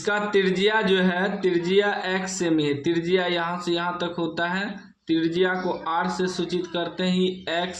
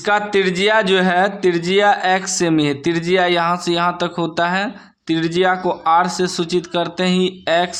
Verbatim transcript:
इसका त्रिज्या जो है त्रिज्या एक्स सेमी है। त्रिज्या यहाँ से यहाँ तक होता है। त्रिज्या को आर से सूचित करते ही एक्स